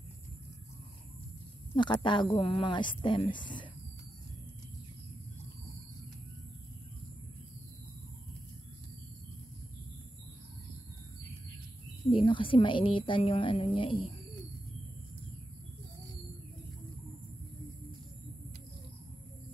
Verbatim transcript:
nakatagong mga stems. Hindi na kasi mainitan yung ano niya eh.